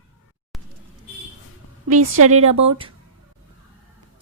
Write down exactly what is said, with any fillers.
We studied about